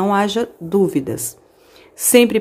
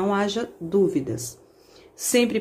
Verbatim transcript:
não haja dúvidas. Sempre